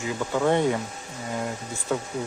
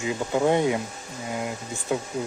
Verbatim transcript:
Батареї